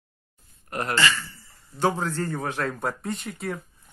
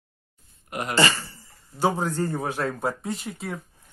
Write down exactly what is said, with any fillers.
Добрый день, уважаемые подписчики.